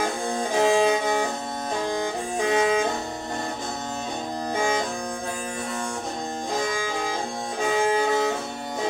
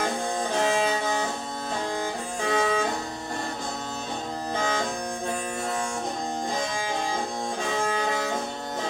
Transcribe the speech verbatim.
(no speech)